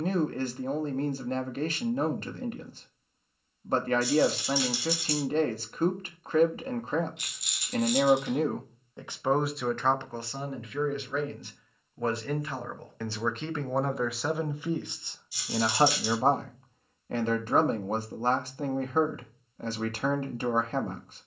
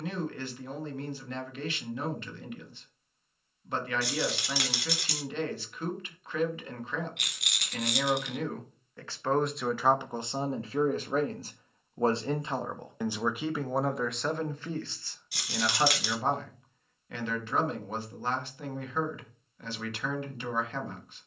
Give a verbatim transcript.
canoe is the only means of navigation known to the Indians. But the idea of spending fifteen days cooped, cribbed, and cramped in a narrow canoe, exposed to a tropical sun and furious rains, was intolerable. The Indians were keeping one of their seven feasts in a hut near by, and their drumming was the last thing we heard as we turned into our hammocks.